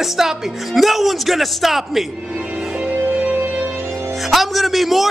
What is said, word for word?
Stop me. No one's gonna stop me. I'm gonna be more